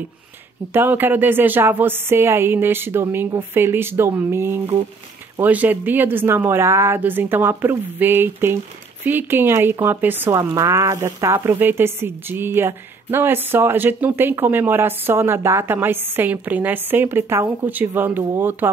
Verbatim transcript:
Então, eu quero desejar a você aí, neste domingo, um feliz domingo. Hoje é dia dos namorados, então aproveitem. Fiquem aí com a pessoa amada, tá? Aproveitem esse dia. Não é só, a gente não tem que comemorar só na data, mas sempre, né? Sempre tá um cultivando o outro.